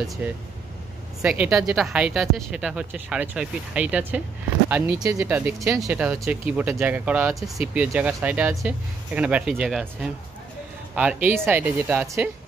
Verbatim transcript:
আছে। এটা যেটা হাইট আছে সেটা হচ্ছে সাড়ে ছয় ফিট হাইট আছে। আর নিচে যেটা দেখছেন সেটা হচ্ছে কিবোর্ডের জায়গা করা আছে, সিপিইউর জায়গা সাইডে আছে, এখানে ব্যাটারি জায়গা আছে। আর এই সাইডে যেটা আছে